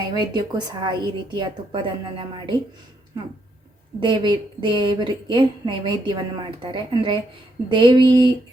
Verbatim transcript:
ನೈವೇದ್ಯಕ್ಕೂ ಸಹ ಈ ರೀತಿಯ ತುಪ್ಪದನ್ನ ಮಾಡಿ ದೇವಿ ದೇವರಿಗೆ ನೈವೇದ್ಯವನ್ನು ಮಾಡ್ತಾರೆ. ಅಂದರೆ ದೇವಿ